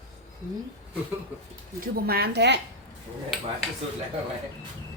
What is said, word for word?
คือประมาณแท้บาทที่สุดแล้วไหม